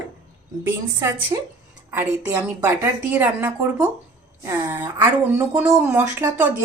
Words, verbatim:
Beans আছে, আর এতে আমি বাটার দিয়ে রান্না করব। আর অন্য কোনো মশলা তো